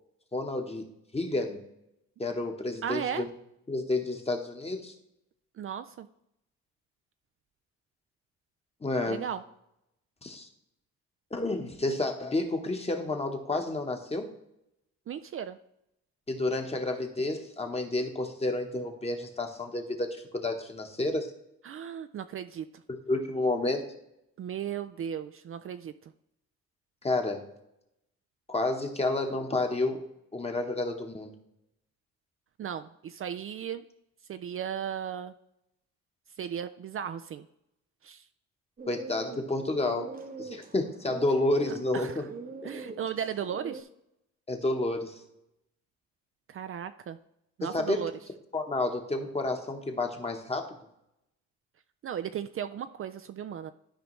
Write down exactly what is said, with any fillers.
Ronald Reagan, que era o Ah, presidente, do, é? presidente dos Estados Unidos. Nossa, É. legal. Você sabia que o Cristiano Ronaldo quase não nasceu? Mentira. E durante a gravidez, a mãe dele considerou interromper a gestação devido a dificuldades financeiras? Não acredito. No último momento, Meu Deus, não acredito. cara, quase que ela não pariu o melhor jogador do mundo. Não, isso aí seria seria bizarro, sim. Coitado de Portugal. Se a Dolores não. O nome dela é Dolores? É Dolores. Caraca. Você Nossa, sabia Dolores. que o Ronaldo tem um coração que bate mais rápido? Não, ele tem que ter alguma coisa subhumana.